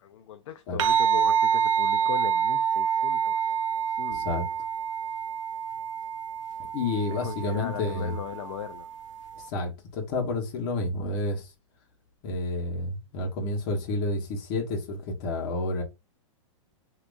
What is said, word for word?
algún contexto, claro. Yo te puedo decir que se publicó en el mil seiscientos cinco. Exacto. Y es básicamente... la primera novela moderna. Exacto, te estaba por decir lo mismo. Es eh, al comienzo del siglo diecisiete surge esta obra